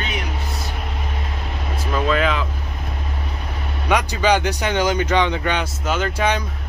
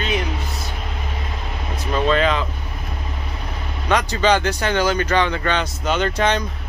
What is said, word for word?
That's my way out. Not too bad. This time they let me drive in the grass. The other time